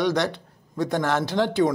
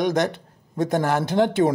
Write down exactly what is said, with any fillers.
that with an antenna tuner